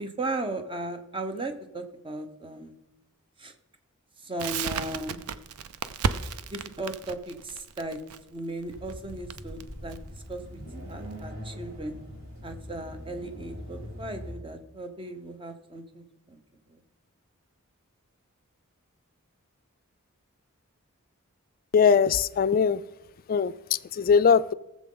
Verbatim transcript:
Before I, uh, I would like to talk about um, some uh, difficult topics that we may also need to like discuss with our, our children at uh, early age. But before I do that, probably you will have something to contribute. Yes, I mean, mm, it is a lot.